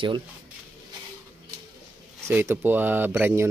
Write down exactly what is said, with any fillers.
So ito po uh, brand new